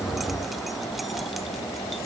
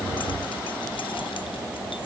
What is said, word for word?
(no speech)